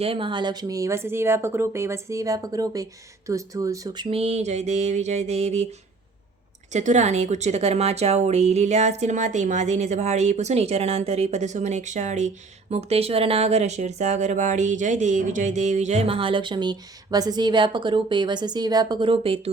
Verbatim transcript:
जय महालक्ष्मी वससी व्यापक रूपे वससी व्यापक रूपे तू स्थूल सूक्ष्मी जय देवी जय देवी चतुराने कुच्चित कर्माच्या ओढी लिहिल्या असतील माते माझे निज भाडी पुसुनी चरणांतरी पदसुमने क्षाडी मुक्तेश्वर नागर क्षीरसागर बाडी जय देवी जय देवी जय महालक्ष्मी वससी व्यापक रूपे वससी व्यापक रूपे तू